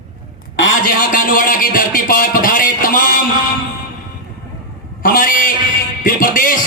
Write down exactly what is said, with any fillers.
आज यहाँ कानूवाड़ा की धरती पर पधारे तमाम हमारे प्रदेश